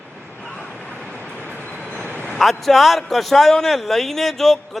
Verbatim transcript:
આ ચાર કશાયોને લઈને જો